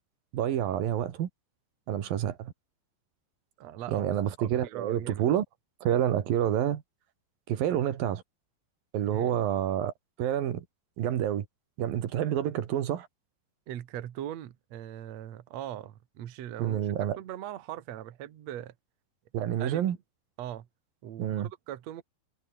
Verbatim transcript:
ضيع عليها وقته، انا مش هسقف. آه، لا يعني انا بس بفتكرها من ايام أكيرا جامد. الطفوله. فعلا اكيرا ده كفايه الاغنيه بتاعته اللي هو مم. فعلا جامد قوي. جامد. انت بتحب طب الكرتون صح؟ الكرتون اه, آه مش من مش ال... انا الكرتون بالمعنى الحرفي، انا بحب الانيميشن. الانمي. اه، امم وبرضه الكرتون